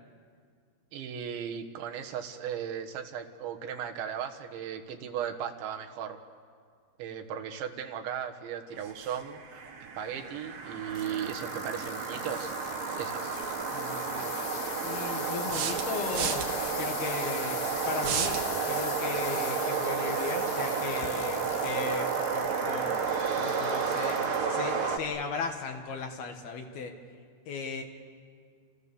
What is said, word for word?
Y con esas eh, salsa o crema de calabaza, ¿qué, qué tipo de pasta va mejor? Eh, porque yo tengo acá fideos tirabuzón, espagueti y esos que parecen moñitos, esos. Mm, los moñitos creo que para mí creo que, que huele bien, ya que eh, como se, se, se abrazan con la salsa, ¿viste? Eh,